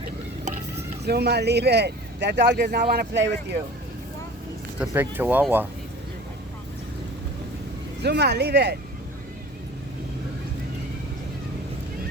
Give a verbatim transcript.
Zuma, leave it. That dog does not want to play with you. It's a big Chihuahua. Zuma, leave it.